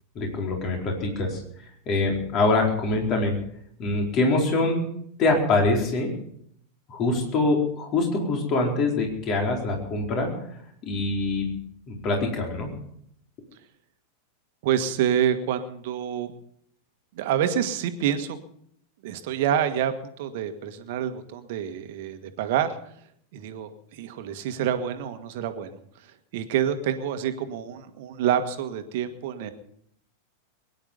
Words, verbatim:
de con lo que me platicas. Eh, ahora coméntame, mm, ¿qué emoción te aparece justo justo justo antes de que hagas la compra? Y platícame, ¿no? Pues, eh, cuando a veces sí pienso, estoy ya ya a punto de presionar el botón de, eh, de pagar, y digo: "Híjole, ¿sí será bueno o no será bueno?". Y quedo tengo así como un un lapso de tiempo en el